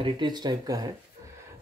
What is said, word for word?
Heritage type का है।